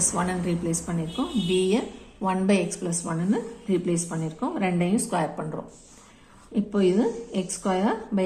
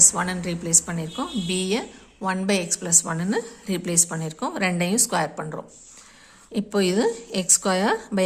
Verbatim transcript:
one ன்னு replace பண்ணியிருக்கோம். b one by x plus one ன்னு ரீப்ளேஸ் பண்ணியிருக்கோம். ரெண்டையும் ஸ்கொயர் பண்ணுறோம். இப்போ இது x square by